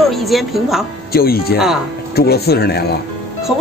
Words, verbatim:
就一间平房，就一间啊，住了四十年了。